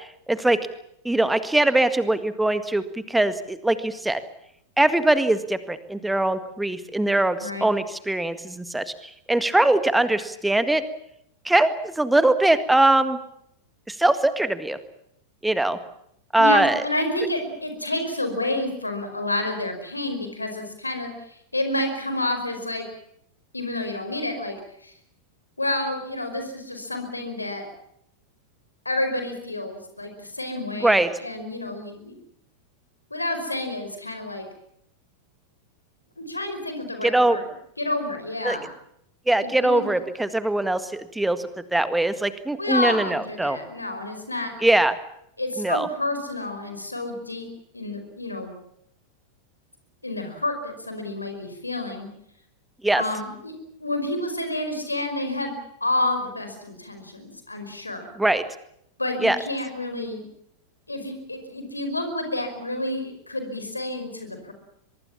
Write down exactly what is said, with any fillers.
It's like, you know, I can't imagine what you're going through because, it, like you said, everybody is different in their own grief, in their own, right. own experiences and such. And trying to understand it kind of is a little bit um, self-centered of you, you know. Uh, yeah, and I think it, it takes away from a lot of their pain because it's kind of, it might come off as like, even though you don't mean it, like, well, you know, this is just something that everybody feels like the same way. Right. And, you know, we, without saying it, it's kind of like, I'm trying to think of the Get over Get over it, yeah. Yeah, get over it because everyone else deals with it that way. It's like, well, no, no, no, no. No, it's not. Yeah. It's no. so personal and so deep in the, you know, in the hurt that somebody might be feeling. Yes. Um, when people say they understand, they have all the best intentions, I'm sure. Right. But yes. you can't really, if you, if you look what that really could be saying to the